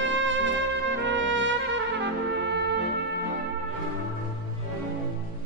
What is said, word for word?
(no speech)